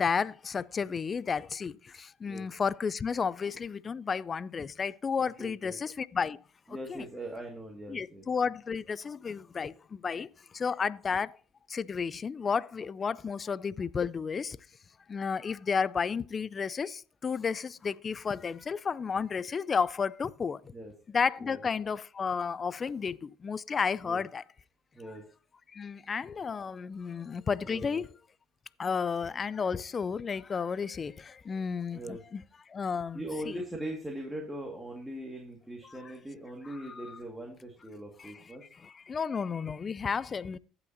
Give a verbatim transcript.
there such a way that, see, mm, for Christmas obviously we don't buy one dress, right? Two or three Yes, yes, dresses we buy. yes, yes. Okay. I, I know. Yes, Yes, yes. two or three dresses we buy. buy. So at that situation, what we, what most of the people do is, uh, if they are buying three dresses, two dresses they keep for themselves, and one dresses they offer to poor. Yes, That the yes, kind of uh, offering they do. Mostly, I yes, heard that. yes, Mm, and um, particularly, uh, and also like uh, what do you say? Mm, yes. um, We only see. cele- celebrate uh, only in Christianity. Only there is a one festival of Christmas. No, no, no, no. We have some.